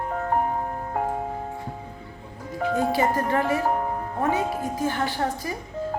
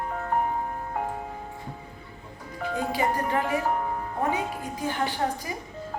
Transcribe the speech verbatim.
এই ক্যাথেড্রালের অনেক ইতিহাস আছে।